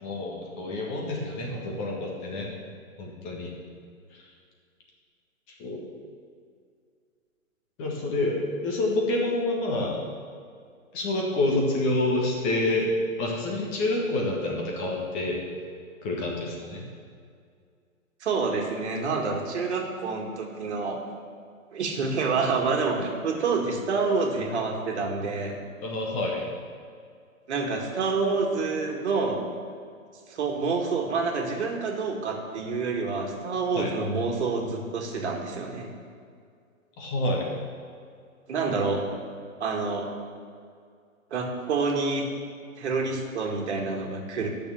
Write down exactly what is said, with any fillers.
もう、そういうもんですよね、男の子ってね。本当に。そう。だからそれ、で、そのポケモンはまあ、小学校を卒業して、まあさすがに中学校になったらまた変わってくる感じですかね。そうですね。なんだろう、中学校の時の夢は、まあでも、当時、スター・ウォーズにハマってたんで、ああ、はい。なんか、スター・ウォーズの、そう、妄想、まあなんか自分がどうかっていうよりは、スター・ウォーズはい。の妄想をずっとしてたんですよね。はい。なんだろう、あの、学校にテロリストみたいなのが来る